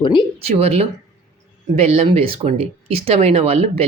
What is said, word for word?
వేసుకొని చివర్లో బెల్లం వేసుకోండి. ఇష్టమైన వాళ్ళు బెల్లం